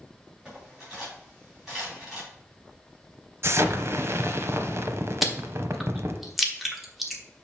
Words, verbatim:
(no speech)